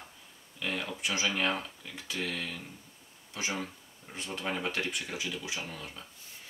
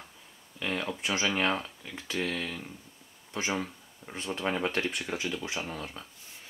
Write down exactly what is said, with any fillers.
obciążenia, gdy poziom rozładowania baterii przekroczy dopuszczalną normę.